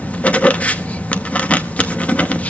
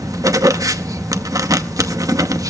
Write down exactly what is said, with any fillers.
(no speech)